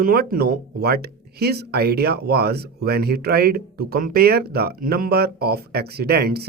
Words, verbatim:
do not know what his idea was when he tried to compare the number of accidents